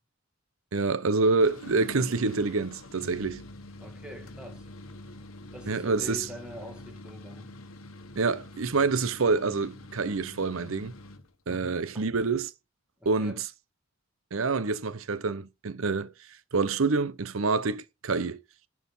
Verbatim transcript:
Ja, also äh, künstliche Intelligenz tatsächlich. Okay, krass. Das Ja, ist aber das tatsächlich ist, deine Ausrichtung dann. ja, ich meine, das ist voll, also K I ist voll mein Ding. Äh, Mhm. ich liebe das. Okay. Und ja, und jetzt mache ich halt dann in, äh, duales Studium, Informatik, K I.